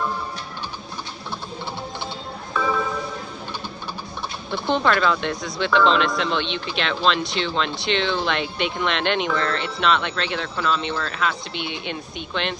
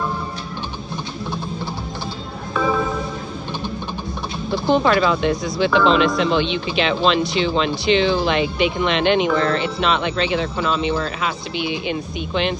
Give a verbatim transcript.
The cool part about this is with the bonus symbol, you could get one, two, one, two, like they can land anywhere. It's not like regular Konami where it has to be in sequence.